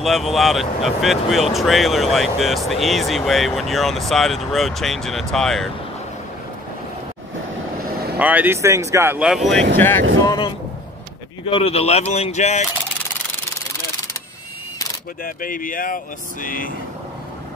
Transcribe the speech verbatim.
Level out a, a fifth wheel trailer like this the easy way when you're on the side of the road changing a tire. All right, these things got leveling jacks on them. If you go to the leveling jack and just put that baby out, let's see.